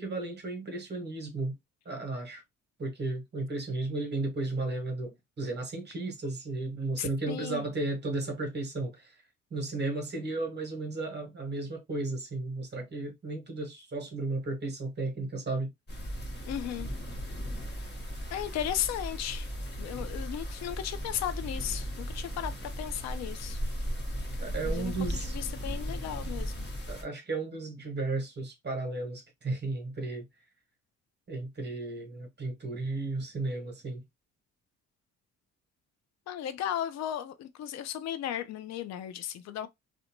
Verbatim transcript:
equivalente ao impressionismo, acho. Porque o impressionismo ele vem depois de uma leva do, dos renascentistas, mostrando que não precisava ter toda essa perfeição. No cinema seria mais ou menos a, a mesma coisa, assim, mostrar que nem tudo é só sobre uma perfeição técnica, sabe? Uhum. É interessante. Eu, eu nunca, nunca tinha pensado nisso. Nunca tinha parado pra pensar nisso. É um, um dos... ponto de vista bem legal mesmo. Acho que é um dos diversos paralelos que tem entre, entre a pintura e o cinema, assim. Ah, legal, eu vou. Inclusive, eu sou meio nerd, meio nerd, assim, vou dar